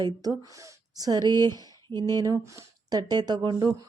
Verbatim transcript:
ಇತ್ತು. ಸರಿ ಇನ್ನೇನು ತಟ್ಟೆ ತಗೊಂಡು